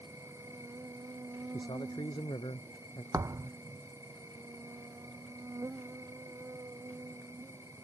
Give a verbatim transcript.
You saw the trees and river.